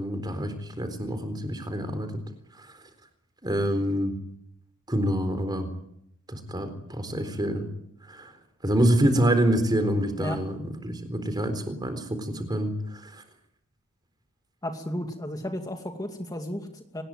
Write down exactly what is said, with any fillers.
Und da habe ich mich die letzten Wochen ziemlich reingearbeitet. Ähm, genau, aber das, da brauchst du echt viel. Also da musst du viel Zeit investieren, um dich da ja. wirklich, wirklich reinzufuchsen zu können. Absolut. Also ich habe jetzt auch vor kurzem versucht,